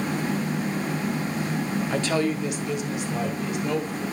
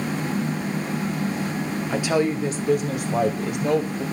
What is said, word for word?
I tell you, this business life is no